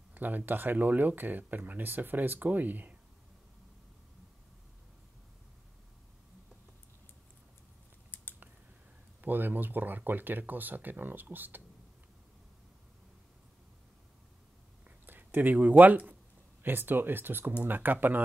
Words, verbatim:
La ventaja del óleo que permanece fresco y podemos borrar cualquier cosa que no nos guste. Te digo, igual, esto, esto es como una capa nada